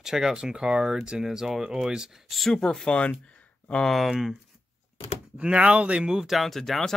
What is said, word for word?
check out some cards, and it's always super fun. Um, now they moved down to downtown